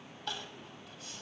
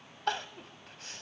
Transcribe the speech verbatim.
(no speech)